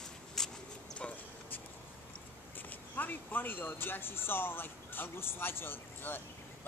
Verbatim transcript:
That'd be funny though if you actually saw like a little slideshow. Uh,